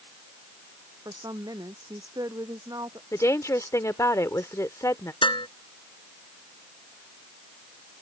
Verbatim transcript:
For some minutes he stood with his mouth. The dangerous thing about it was that it said nothing.